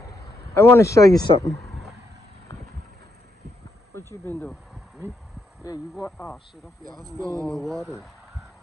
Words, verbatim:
I want to show you something. What you been doing? Me? Yeah, you going? Oh shit! I yeah, I'm still in the water.